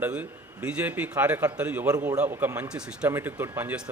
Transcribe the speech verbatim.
BJP కార్యకర్తలు ఎవరు కూడా ఒక మంచి సిస్టమేటిక్ తోటి పనిచేస్తారు.